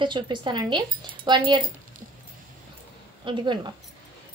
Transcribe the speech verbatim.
చూపిస్తానండి. One year ఇదిగోండి మా